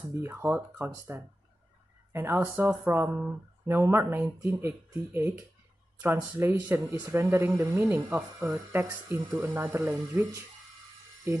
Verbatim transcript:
be held constant. And also from Neumark nineteen eighty-eight, translation is rendering the meaning of a text into another language in